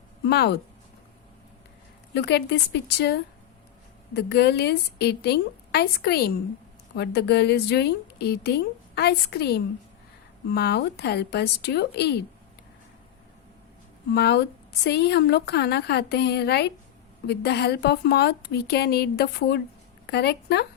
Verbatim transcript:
mouth. Look at this picture. The girl is eating ice cream. What the girl is doing? Eating ice cream. Mouth help us to eat. Mouth से ही हम लोग खाना खाते हैं, right? With the help of mouth we can eat the food. Correct ना?